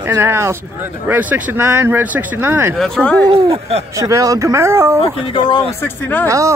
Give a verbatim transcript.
in the house. Red sixty-nine, Red sixty-nine. That's right. Chevelle and Camaro. How can you go wrong with sixty-nine? Oh.